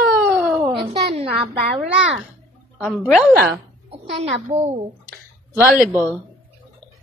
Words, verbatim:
Oh. It's an umbrella. Umbrella? It's an umbrella. Volleyball.